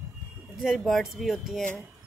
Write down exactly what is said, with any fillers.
इतनी सारी बर्ड्स भी होती हैं।